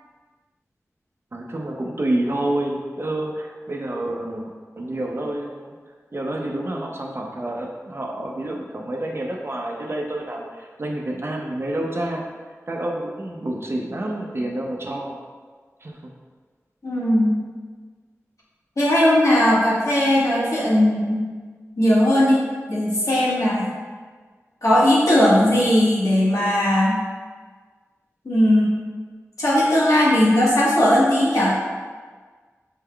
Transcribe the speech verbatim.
Nói chung là cũng tùy thôi, ơ, bây giờ nhiều nơi nhiều nơi thì đúng là họ sản phẩm thật, họ ví dụ, kiểu, mấy doanh nghiệp nước ngoài trước đây tôi làm doanh nghiệp Việt Nam thì lấy đâu ra, các ông cũng bủn xỉn lắm, tiền đâu mà cho. Ừm. Thế hay hôm nào cà phê nói chuyện nhiều hơn đi để xem là có ý tưởng gì để mà ừm, cho cái tương lai mình nó sáng sủa hơn tí nhở?